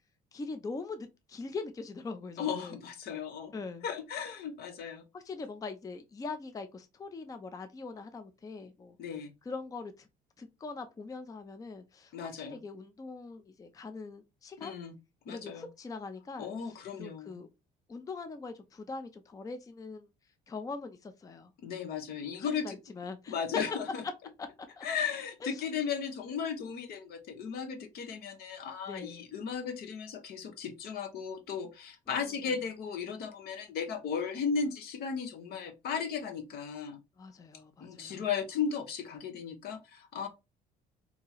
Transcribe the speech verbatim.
길이 너무 느 길게 느껴지더라고요 어 저는. 맞아요. 어. 예. 맞아요. 확실히 뭔가 이제 이야기가 있고 스토리나 뭐 라디오나 하다못해 뭐 네. 그런 거를 듣 듣거나 보면서 하면은 확실히 맞아요. 이게 운동 이제 가는 시간 음 이런 게 훅 맞아요. 지나가니까 어 좀 그럼요. 그 운동하는 거에 좀 부담이 좀 덜해지는 경험은 있었어요. 네 맞아요. 이거를 크진 듣 않지만. 맞아요. 듣게 되면은 정말 도움이 되는 것 같아요. 음악을 듣게 되면은 아 네. 이 음악을 들으면서 계속 집중하고 또 빠지게 음. 되고 이러다 보면은 내가 뭘 했는지 시간이 정말 빠르게 가니까 맞아요, 음 맞아요. 지루할 틈도 없이 가게 되니까 아